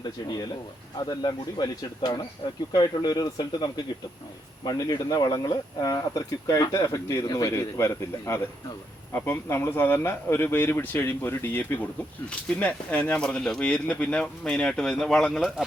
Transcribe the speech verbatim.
ചെടിയിൽ അതെല്ലാം കൂടി വലിച്ചെടുത്താണ് ക്യുക്കായിട്ടുള്ള ഒരു റിസൾട്ട് നമുക്ക് കിട്ടും. മണ്ണിലിടുന്ന വളങ്ങൾ അത്ര ക്യുക്കായിട്ട് എഫക്ട് ചെയ്തൊന്നും വരത്തില്ല. അതെ, അപ്പം നമ്മൾ സാധാരണ ഒരു വേര് പിടിച്ച് കഴിയുമ്പോൾ ഒരു ഡി എ പി കൊടുക്കും. പിന്നെ ഞാൻ പറഞ്ഞല്ലോ വേരിൽ പിന്നെ മെയിനായിട്ട് വരുന്ന വളങ്ങൾ